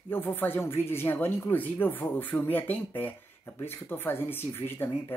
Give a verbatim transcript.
E eu vou fazer um videozinho agora, inclusive eu, vou, eu filmei até em pé. É por isso que eu estou fazendo esse vídeo também em pé.